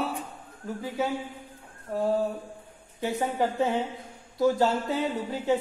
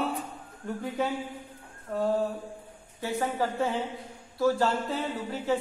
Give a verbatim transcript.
lubricant केशन करते हैं तो जानते हैं लुब्रिकेशन